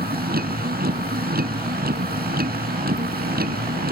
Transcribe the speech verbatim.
(no speech)